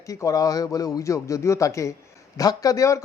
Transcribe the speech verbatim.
কি করা হয় বলে অভিযোগ, যদিও তাকে ধাক্কা দেওয়ার